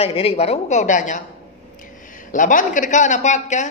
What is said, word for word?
Diri baru kau danya. Laban ketika napatkan